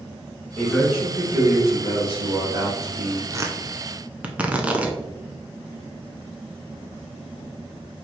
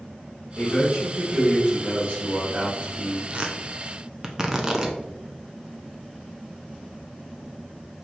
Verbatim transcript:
A virtue peculiar to those who are about to be